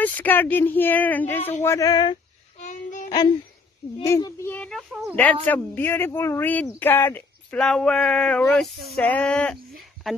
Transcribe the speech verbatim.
There's a garden here, and yeah. there's a water, and, and there's a beautiful that's one. a beautiful red card flower rose, and